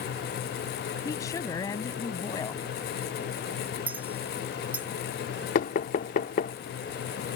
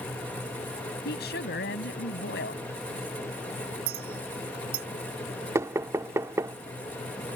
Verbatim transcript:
Beat sugar and boil.